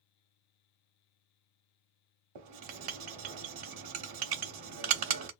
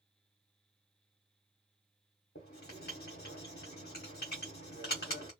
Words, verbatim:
(no speech)